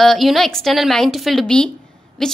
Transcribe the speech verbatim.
uh, you know external magnetic field B, which